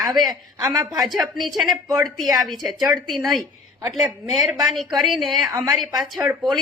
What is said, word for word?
હવે આમાં ભાજપની છે ને પડતી આવી છે, ચડતી નહીં. એટલે મહેરબાની કરીને અમારી પાછળ પોલીસ